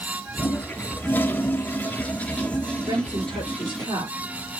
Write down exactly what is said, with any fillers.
Brenton touched his cap.